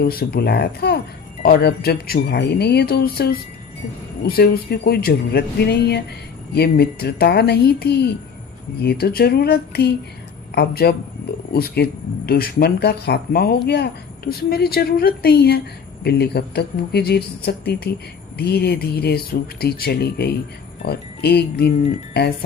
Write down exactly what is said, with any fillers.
उसे बुलाया था, और अब जब चूहा ही नहीं है तो उससे उस, उसे उसकी कोई ज़रूरत भी नहीं है। ये मित्रता नहीं थी, ये तो ज़रूरत थी। अब जब उसके दुश्मन का खात्मा हो गया तो उसे मेरी ज़रूरत नहीं है। बिल्ली कब तक भूखी जी सकती थी। धीरे धीरे सूखती चली गई और एक दिन ऐसा